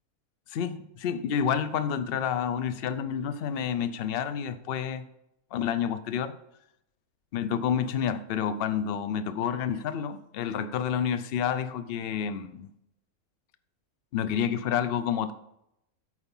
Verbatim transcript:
Sí, sí, yo igual cuando entré a la universidad en dos mil doce me mechonearon y después, el año posterior, me tocó mechonear, pero cuando me tocó organizarlo, el rector de la universidad dijo que mm, no quería que fuera algo como